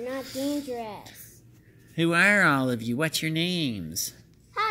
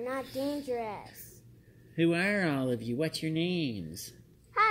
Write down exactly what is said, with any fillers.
Not dangerous. Who are all of you? What's your names?